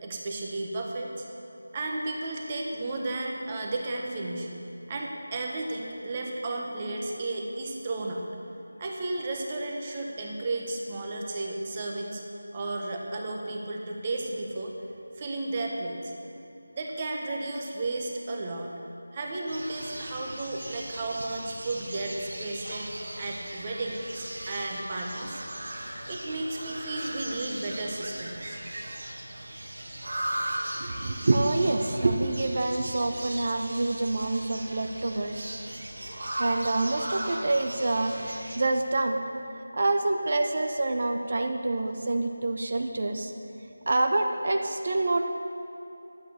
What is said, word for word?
especially buffets, and people take more than uh, they can finish, and everything left on plates i- is thrown out. I feel restaurants should encourage smaller sa- servings or allow people to taste before filling their plates. That can reduce waste a lot. Have you noticed how to like how much food gets wasted at weddings and parties? It makes me feel we need better systems. Uh, yes, uh, big events often have huge amounts of leftovers, and uh, most of it is uh, just done. Uh, some places are now trying to send it to shelters, uh, but it's still not